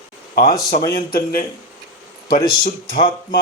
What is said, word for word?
ആ സമയം തന്നെ പരിശുദ്ധാത്മാ